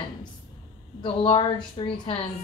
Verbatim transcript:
The large three tens.